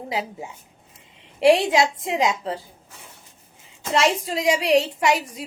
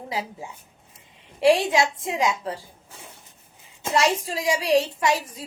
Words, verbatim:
and black। এই যাচ্ছে wrapper, price চলে যাবে এইট ফাইভ জিরো।